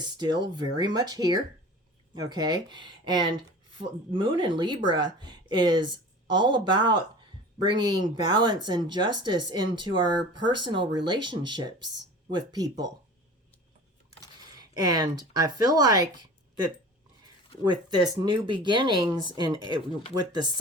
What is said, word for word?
still very much here, okay? And Moon in Libra is all about bringing balance and justice into our personal relationships with people. And I feel like that with this new beginnings and with the